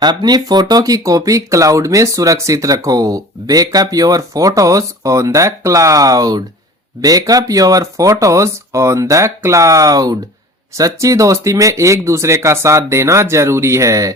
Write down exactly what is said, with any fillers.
अपनी फोटो की copy cloud में सुरक्षित रखो। Backup your photos on the cloud. Backup your photos on the cloud. सच्ची दोस्ती में एक दूसरे का साथ देना जरूरी है।